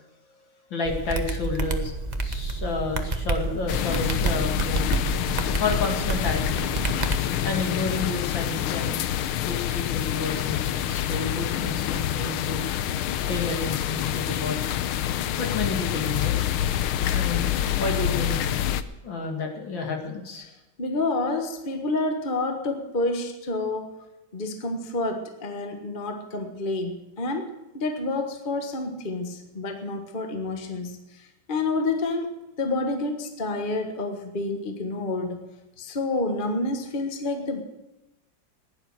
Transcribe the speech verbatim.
like tight shoulders, uh, short, uh, solid uh, pose, or constant action. And ignoring these signs can easily be worsened. So good instinct means to pay attention to the body. But many people ignore. And why do you think uh, that yeah, happens? Because people are taught to push through discomfort and not complain, and that works for some things but not for emotions. And over the time, the body gets tired of being ignored, so numbness feels like the